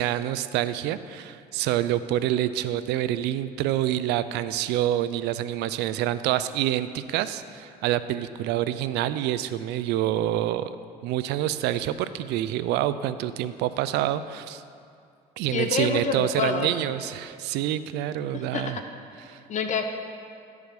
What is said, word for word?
nostalgia solo por el hecho de ver el intro y la canción y las animaciones eran todas idénticas a la película original y eso me dio mucha nostalgia porque yo dije, wow, cuánto tiempo ha pasado y en Y el le trae cine muchos todos eran recuerdos. niños. Sí, claro, da. No, que